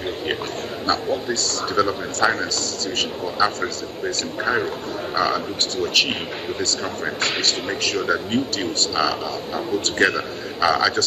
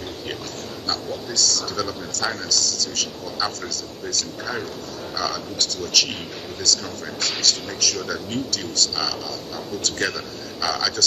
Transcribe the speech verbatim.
Now, what this development finance institution called Afrexim, based in Cairo, uh, looks to achieve with this conference is to make sure that new deals are, are, are put together. Uh, I just